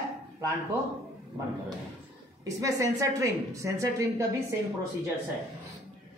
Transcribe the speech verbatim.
Plant को बंद कर रहे हैं। इसमें सेंसर ट्रिम, सेंसर ट्रिम का भी सेम प्रोसीजर्स है।